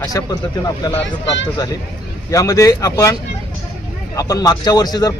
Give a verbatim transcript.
अशा पद्धतीने आपल्याला अर्ज प्राप्त झाले। यामध्ये आपण आपण मागच्या वर्षी जर